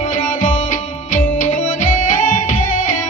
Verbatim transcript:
(no speech)